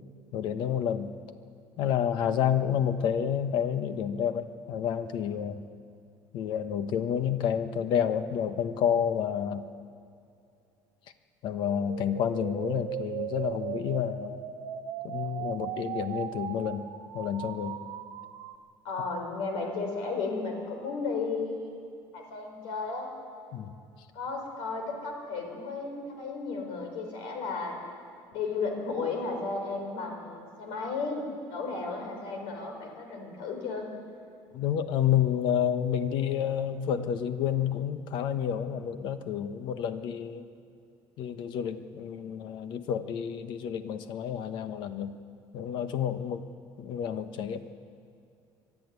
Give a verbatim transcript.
nổi đến thêm một lần. Hay là Hà Giang cũng là một cái cái địa điểm đẹp ấy. Hà Giang thì thì nổi tiếng với những cái cái đèo ấy, đèo quanh co và và cảnh quan rừng núi này thì rất là hùng vĩ, và cũng là một địa điểm nên thử một lần một lần trong đời. Ờ, nghe bạn chia sẻ vậy thì mình cũng muốn đi Hà Giang chơi á. Ừ. Có coi TikTok thì cũng có thấy nhiều người chia sẻ là đi du lịch bụi Hà Giang bằng xe máy đổ đèo ở Hà Giang rồi, bạn có từng thử chưa? Đúng rồi, à, mình à, mình đi à, phượt ở Dị Nguyên cũng khá là nhiều ấy, và mình đã thử một lần đi đi đi du lịch, ừm, à, đi phượt đi đi du lịch bằng xe máy ở Hà Giang một lần rồi. Nói chung là cũng một là một trải nghiệm.